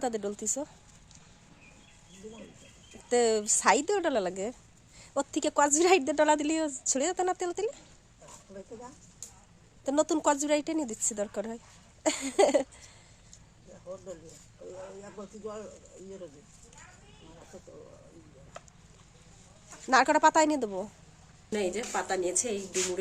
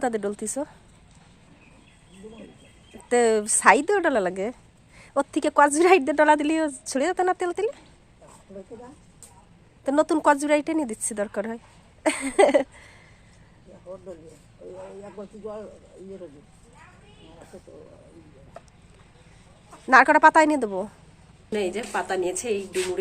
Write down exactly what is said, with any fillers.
তাতে ডলতিস তে সাইডে ডলা লাগে ওর থেকে কজুরি হাইট দিয়ে ডলা দিলে ছড়ে যেত না তেল দিলে তো নতুন কজুরি হাইটে নিয়ে দিচ্ছি দরকার হয় নারকেলটা পাতায় নিয়ে দেবো এই যে পাতা নিয়েছে এই ডুমুরে